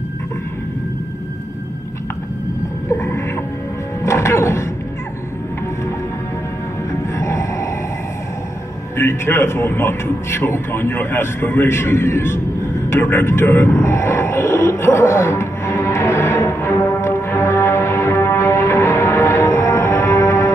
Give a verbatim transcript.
Be careful not to choke on your aspirations, Director.